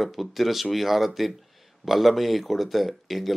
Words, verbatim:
புத்திர சுவிகாரத்தின் வல்லமையை கொடுத்த எங்கள்